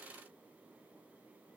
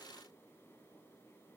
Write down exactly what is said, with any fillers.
(no speech)